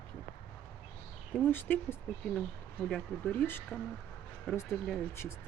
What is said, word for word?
Ти можеш тихо, спокійно гуляти доріжками, роздивляючись